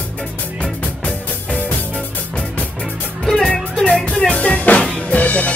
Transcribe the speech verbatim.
ตุ้งเล่งตุ้งเล่งตุ้งเล่งเต้น